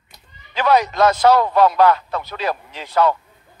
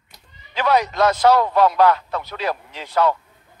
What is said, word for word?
Như vậy là sau vòng ba, tổng số điểm như sau.